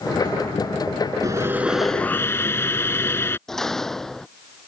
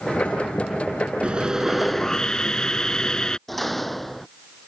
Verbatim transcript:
(no speech)